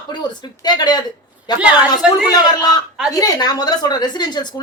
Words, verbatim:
அப்படி ஒரு ஸ்ட்ரிக்ட்டே கிடையாது. எப்ப ஸ்கூலுக்குள்ள வரலாம். நான் முதல்ல சொல்றேன் ரெசிடென்ஷியல் ஸ்கூல்